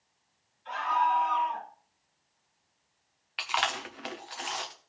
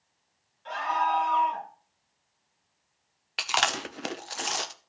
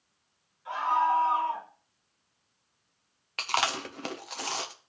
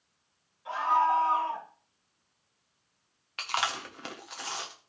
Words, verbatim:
(no speech)